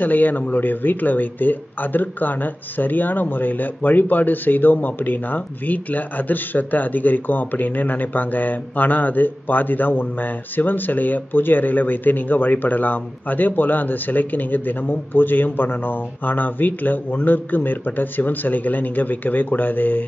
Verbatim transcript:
சிலையை நம்மளுடைய வீட்டுல வைத்து அதற்கான சரியான முறையில வழிபாடு செய்தோம் அப்படின்னா வீட்டுல அதிர்ஷ்டத்தை அதிகரிக்கும் அப்படின்னு நினைப்பாங்க. ஆனா அது பாதிதான் உண்மை. சிவன் சிலைய பூஜை அறையில வைத்து நீங்க வழிபடலாம். அதே போல அந்த சிலைக்கு நீங்க தினமும் பூஜையும் பண்ணணும். ஆனா வீட்டுல ஒன்னுக்கு மேற்பட்ட சிவன் சிலைகளை நீங்க வைக்கவே கூடாது.